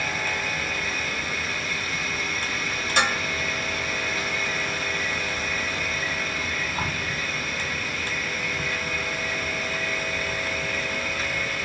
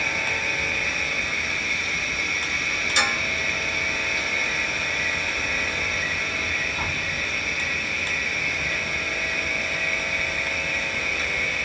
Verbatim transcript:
(no speech)